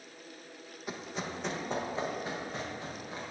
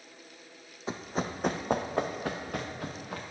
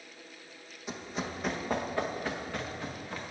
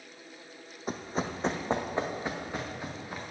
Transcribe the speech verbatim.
(no speech)